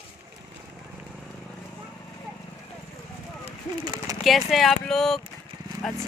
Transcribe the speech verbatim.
कैसे आप लोग? अच्छा